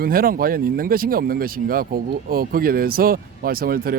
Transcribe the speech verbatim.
윤회랑 과연 있는 것인가 없는 것인가 그, 어, 거기에 대해서 말씀을 드려